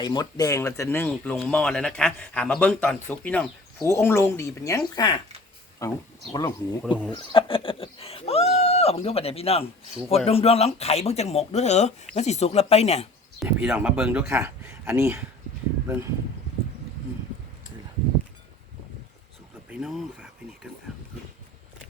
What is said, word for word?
มดแดงเราจะนึ่งลงหม้อแล้วนะคะหามาเบิ้งตอนสุกพี่น้องผูองลงดีเป็นยังค่ะเอ้าคนละหูคนละหูโอ้ผมดูไปไหนพี่น้องกดดวงดวงล้องไข่เบิ้งจังหมกด้วยเถอะมันสิสุกแล้วไปเนี่ยพี่น้องมาเบิ้งด้วยค่ะอันนี้เบิ้งสุกแล้วไปน้องฝากไปนี่กันค่ะ